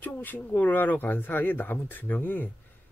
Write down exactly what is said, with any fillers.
집중 신고를 하러 간 사이에 남은 두 명이